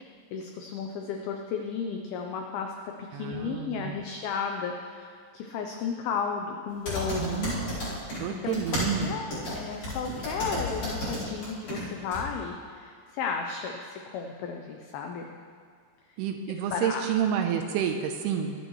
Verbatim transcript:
Eles costumam fazer tortellini, que é uma pasta pequenininha, Ah. recheada, que faz com caldo, com brownie. Então, Tortellini? é, qualquer mercadinho que você vai, você acha, você compra ali, sabe? E e vocês tinham Separado. uma receita, assim?